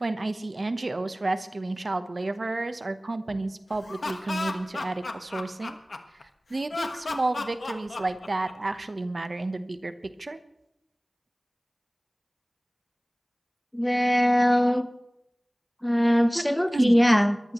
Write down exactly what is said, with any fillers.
When I see N G Os rescuing child laborers or companies publicly committing to ethical sourcing, do you think small victories like that actually matter in the bigger picture? Well, absolutely, yeah.